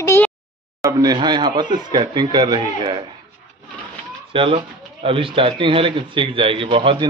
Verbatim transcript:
अब नेहा यहाँ पर स्केटिंग कर रही है। चलो अभी स्टार्टिंग है लेकिन सीख जाएगी, बहुत दिन